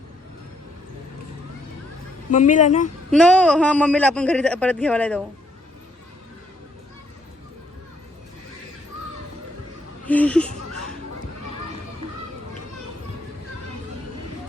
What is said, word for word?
मम्मीला ना नो हा मम्मीला आपण घरी परत घ्यायला जाऊ.